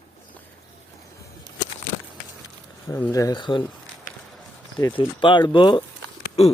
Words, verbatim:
আমরা এখন তেঁতুল পাড়বো।